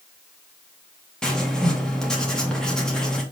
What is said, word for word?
(no speech)